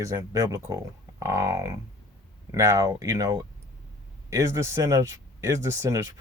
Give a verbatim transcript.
isn't biblical. Um, now, you know, is the sinner's is the sinner's